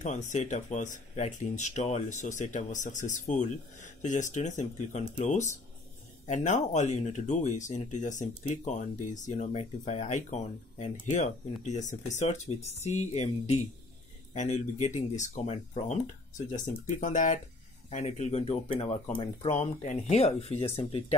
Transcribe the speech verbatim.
on setup was rightly installed, so setup was successful. So just you know simply click on close, and now all you need to do is you need to just simply click on this you know magnify icon, and here you need to just simply search with C M D, and you'll be getting this command prompt. So just simply click on that, and it will going to open our command prompt, and here if you just simply tap